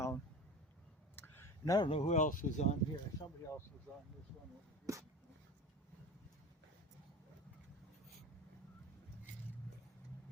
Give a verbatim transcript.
And I don't know who else was on here. Somebody else was on this one over here.